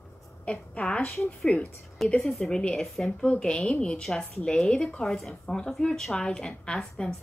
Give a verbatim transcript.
A passion fruit. This is really a simple game. You just lay the cards in front of your child and ask them